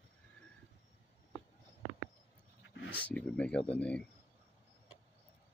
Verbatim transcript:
Let's see if we make out the name.